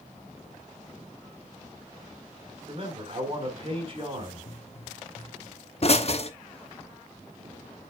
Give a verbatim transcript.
Remember, I want a page yarn.